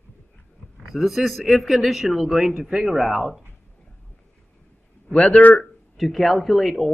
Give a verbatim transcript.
So this is if condition. We're going to figure out whether to calculate